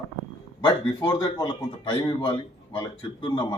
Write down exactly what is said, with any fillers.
but before that వాళ్ళకు కొంత time ఇవ్వాలి, వాళ్ళకి చెప్తున్న